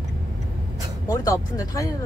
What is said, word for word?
머리도 아픈데 타이레놀